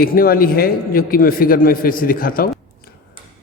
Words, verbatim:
देखने वाली है, जो कि मैं फिगर में फिर से दिखाता हूँ।